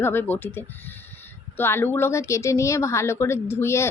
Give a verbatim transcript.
হবে বটিতে। তো আলুগুলোকে কেটে নিয়ে ভালো করে ধুয়ে